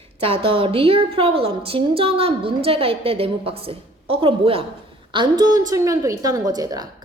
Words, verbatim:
자, the real problem, 진정한 문제가 있대 네모박스. 어, 그럼 뭐야? 안 좋은 측면도 있다는 거지, 얘들아.